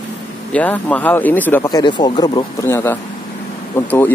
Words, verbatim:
Ya mahal, ini sudah pakai defogger bro ternyata. Untuk